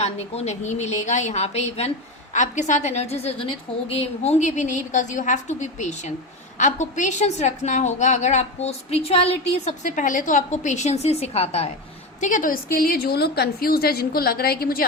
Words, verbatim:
जानने को नहीं मिलेगा यहाँ पे। इवन आपके साथ एनर्जीज रेजोनेट होंगे होंगे भी नहीं, because you have to be patient. आपको पेशेंस रखना होगा। अगर आपको स्पिरिचुअलिटी सबसे पहले तो आपको पेशेंस ही सिखाता है, ठीक है। तो इसके लिए जो लोग कंफ्यूज है, जिनको लग रहा है कि मुझे